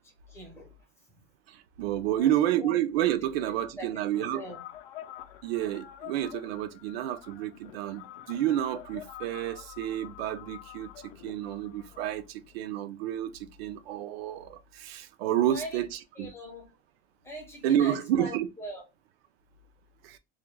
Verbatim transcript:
chicken. But but you know when when, when you're talking about chicken Like now, we have itself. yeah. When you're talking about chicken, you now have to break it down. Do you now prefer say barbecue chicken or maybe fried chicken or grilled chicken or or Any roasted chicken? chicken, oh, any chicken that is Anyway, fried well.